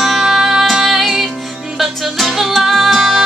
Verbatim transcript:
but to live a life